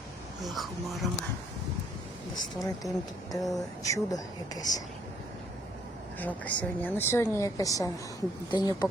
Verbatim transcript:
хмарами. Де створити їм тут чудо якесь. Жалко сьогодні. Ну сьогодні якесь день